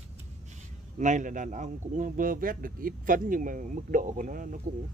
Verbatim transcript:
Nay là đàn ong cũng vơ vét được ít phấn nhưng mà mức độ của nó nó cũng